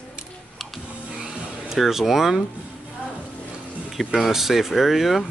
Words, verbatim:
Here's one. Keep it in a safe area.